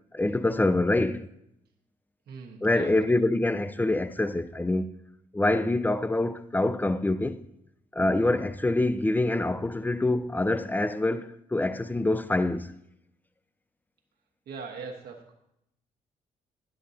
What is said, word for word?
into the server, right? Hmm, Where right. everybody can actually access it. I mean, while we talk about cloud computing, uh, you are actually giving an opportunity to others as well to accessing those files. Yeah, yes, of